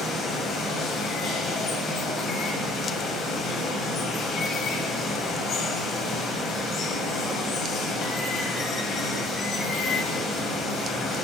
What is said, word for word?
(no speech)